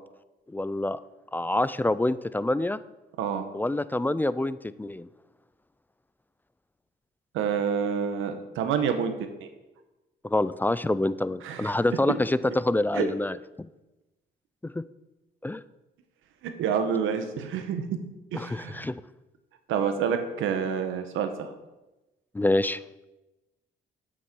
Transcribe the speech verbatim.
ولا عشرة بوينت تمانية اه ولا تمانية بوينت اتنين؟ آه، تمانية بوينت اتنين. غلط، عشرة بوينت تمانية. انا حاططها لك عشان انت هتاخد الاقل، انا عارف. يا عم ماشي. طب أسألك آه، سؤال سهل. ماشي.